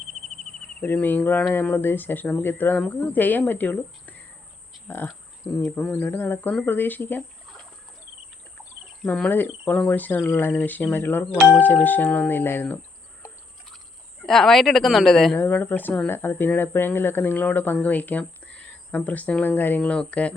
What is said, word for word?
ഒരു മീൻകുളമാണ് നമ്മൾ ഉദ്ദേശിച്ച ശേഷം നമുക്ക് ഇത്ര നമുക്ക് ചെയ്യാൻ പറ്റുള്ളൂ. ഇനിയിപ്പം മുന്നോട്ട് നടക്കുമെന്ന് പ്രതീക്ഷിക്കാം. നമ്മൾ കുളം കുഴിച്ചുകൊണ്ടുള്ളതിന് വിഷയം, മറ്റുള്ളവർക്ക് കുളം കുഴിച്ച വിഷയങ്ങളൊന്നും ഇല്ലായിരുന്നു. വൈകിട്ട് എടുക്കുന്നുണ്ട്. ഇത് ഒരുപാട് പ്രശ്നമുണ്ട്. അത് പിന്നീട് എപ്പോഴെങ്കിലുമൊക്കെ നിങ്ങളോട് പങ്കുവയ്ക്കാം, ആ പ്രശ്നങ്ങളും കാര്യങ്ങളും ഒക്കെ.